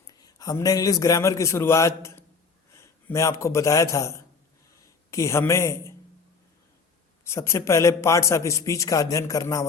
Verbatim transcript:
हमने English grammar की शुरुआत में आपको बताया था कि हमें सबसे पहले पार्ट्स ऑफ स्पीच का अध्ययन करना